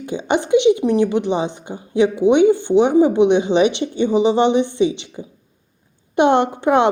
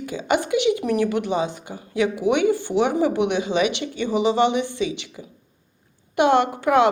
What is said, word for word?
А скажіть мені, будь ласка, якої форми були глечик і голова лисички? Так, правильно.